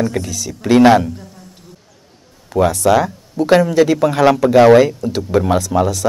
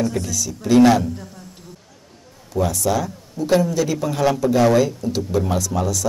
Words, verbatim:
kedisiplinan. Puasa bukan menjadi penghalang pegawai untuk bermalas-malasan